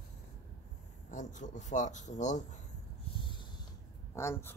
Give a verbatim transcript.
And flip the flats tonight. And